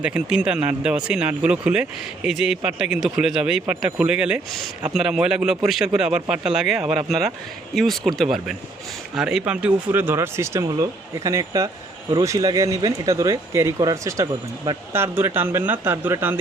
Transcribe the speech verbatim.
দেখেন তিনটা নাট দেওয়া আছে, নাটগুলো খুলে এই যে এই পার্টটা কিন্তু খুলে যাবে। এই পার্টটা খুলে গেলে আপনারা ময়লাগুলো পরিষ্কার করে আবার পার্টটা লাগে আবার আপনারা ইউজ করতে পারবেন। আর এই পাম্পটি উপরে ধরার সিস্টেম হলো এখানে একটা রশি লাগিয়ে নেবেন, এটা ধরে ক্যারি করার চেষ্টা করবেন, বাট তার দূরে টানবেন না, তার দূরে টান